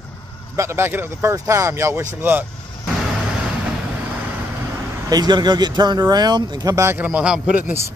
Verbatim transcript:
He's about to back it up the first time. Y'all wish him luck. He's gonna go get turned around and come back, and I'm gonna have him put it in this